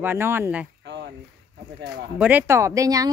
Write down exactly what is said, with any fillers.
ว่านอนเลยบ่ได้ตอบได้ยัง